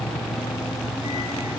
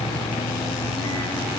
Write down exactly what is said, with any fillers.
(no speech)